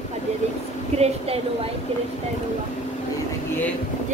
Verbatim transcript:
Pwede rin Krista Noah, Krista Noah.